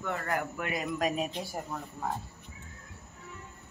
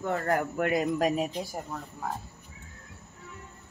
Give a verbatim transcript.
बड़े बने थे शरमल कुमार।